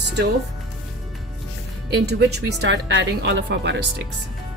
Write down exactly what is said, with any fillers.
stove into which we start adding all of our butter sticks.